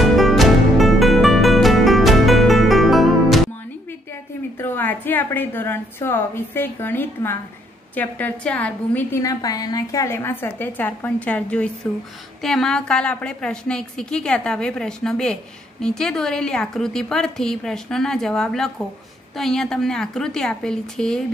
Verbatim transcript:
Morning વિદ્યાર્થી મિત્રો, આજે આપણે ધોરણ છ વિષય ગણિતમાં ચેપ્ટર ચાર ભૂમિતિના પાયાના ખ્યાલ એમાં સ્વાધ્યાય ચાર પોઈન્ટ ચાર જોઈશું. તેમાં કાલ આપણે પ્રશ્ન એક શીખી ગયા હતા. હવે પ્રશ્ન બે, નીચે દોરેલી આકૃતિ પરથી પ્રશ્નોના જવાબ લખો. તો અહીંયા તમને આકૃતિ આપેલી છે.